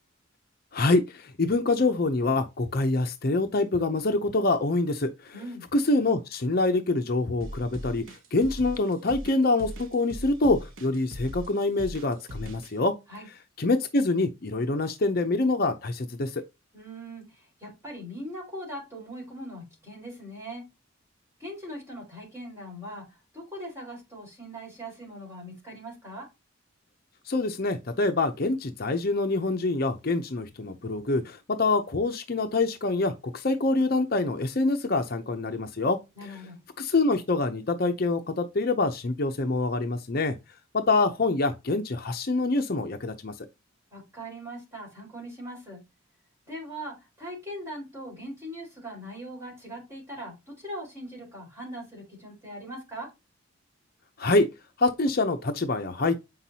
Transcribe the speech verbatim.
はい。異文化情報には誤解やステレオタイプが混ざることが多いんです。うん、複数の信頼できる情報を比べたり、現地の人の体験談を参考にすると、より正確なイメージがつかめますよ。はい。決めつけずにいろいろな視点で見るのが大切です。うーん、やっぱりみんなこうだと思い込むのは危険ですね。現地の人の体験談はどこで探すと信頼しやすいものが見つかりますか？そうですね。例えば、現地在住の日本人や現地の人のブログ、また公式な大使館や国際交流団体の エスエヌエス が参考になりますよ。なるほど。複数の人が似た体験を語っていれば信憑性も上がりますね。また、本や現地発信のニュースも役立ちます。わかりました。参考にします。では、体験談と現地ニュースが内容が違っていたら、どちらを信じるか判断する基準ってありますか？はい。発展者の立場や背